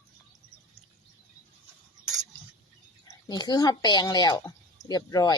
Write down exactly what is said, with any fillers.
นี่คือเขาแปลงแล้วเรียบร้อย